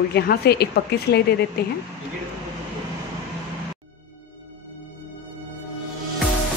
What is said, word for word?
यहाँ से एक पक्की सिलाई दे देते हैं।